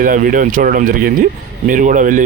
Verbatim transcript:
వీడియోని చూడడం జరిగింది. మీరు కూడా వెళ్ళి